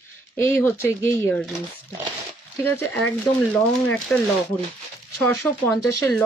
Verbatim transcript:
এই হচ্ছে গিয়ে ইয়াররিংসটা, ঠিক আছে, একদম লং একটা লহরি, ছশো পঞ্চাশের